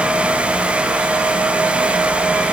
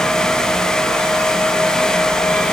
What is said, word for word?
(no speech)